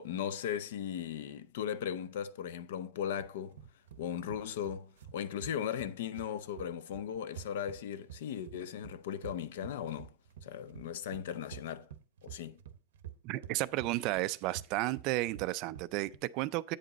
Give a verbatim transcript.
No sé si tú le preguntas, por ejemplo, a un polaco o a un ruso o inclusive a un argentino sobre mofongo, él sabrá decir, sí, es en República Dominicana o no. O sea, no está internacional, o sí. Esa pregunta es bastante interesante. Te, te cuento que